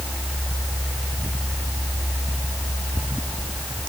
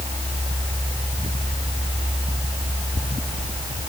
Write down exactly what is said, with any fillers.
(no speech)